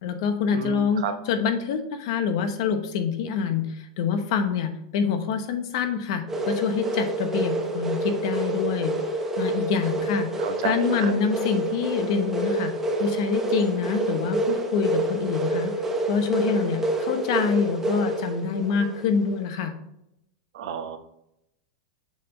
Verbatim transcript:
แล้วก็คุณอาจจะลองอืมครับจดบันทึกนะคะ หรือว่าสรุปสิ่งที่อ่านหรือว่าฟังเนี่ยเป็นหัวข้อสั้นๆค่ะก็ช่วยให้จัดระเบียบความคิดได้ด้วยอ่าอีกอย่างค่ะเข้าใจการหมั่นครับนำสิ่งที่เรียนรู้ค่ะไปใช้ได้จริงนะหรือว่าพูดคุยกับคนอื่นนะคะก็ช่วยให้เราเนี่ยเข้าใจแล้วก็จำได้มากขึ้นด้วยล่ะค่ะอ๋อ